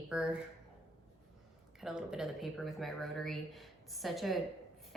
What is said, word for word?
paper. Cut a little bit of the paper with my rotary. It's such a